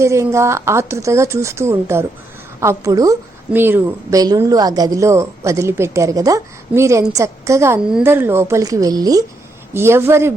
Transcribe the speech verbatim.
ఆశ్చర్యంగా ఆతృతగా చూస్తూ ఉంటారు. అప్పుడు మీరు బెలూన్లు ఆ గదిలో వదిలిపెట్టారు కదా, మీరెంచక్కగా అందరూ లోపలికి వెళ్ళి ఎవరి